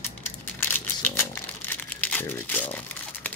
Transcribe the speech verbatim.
So here we go.